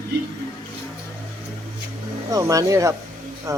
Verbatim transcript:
ประมาณนี้ครับ